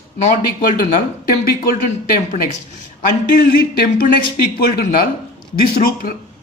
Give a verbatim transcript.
not equal to null, temp equal to temp next. Until the temp next equal to null, this loop